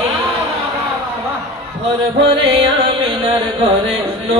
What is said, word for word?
ভোর ভোরে আমিনার ঘরে